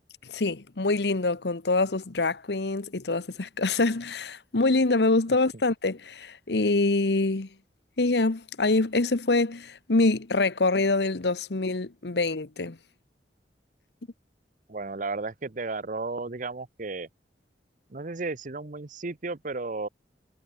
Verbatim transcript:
Sí, muy lindo con todas sus drag queens y todas esas cosas. Muy lindo, me gustó bastante. Y, y ya, ahí ese fue mi recorrido del dos mil veinte. Bueno, la verdad es que te agarró, digamos que, no sé si decir un buen sitio, pero